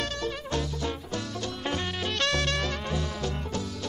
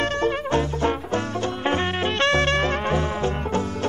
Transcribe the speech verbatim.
(no speech)